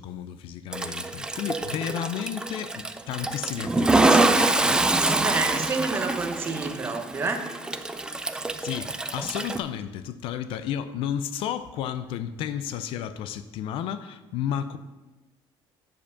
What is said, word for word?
comodo fisicamente, quindi veramente tantissimi effetti. Eh, quindi me lo consigli proprio, eh? Sì, assolutamente, tutta la vita. Io non so quanto intensa sia la tua settimana, ma